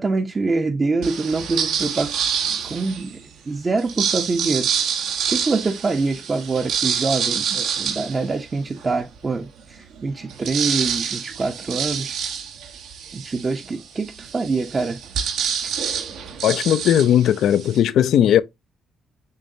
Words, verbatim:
Exatamente herdeiro que não precisa se preocupar com zero por cento de dinheiro. O que, que você faria, tipo, agora que jovem, na idade que a gente tá, pô, vinte e três, vinte e quatro anos, vinte e dois, o que, que que tu faria, cara? Ótima pergunta, cara, porque, tipo assim, eu,